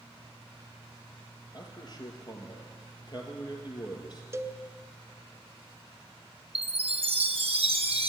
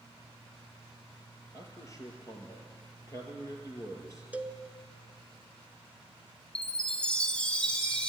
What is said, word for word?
After a short combat, cavalry in the woods.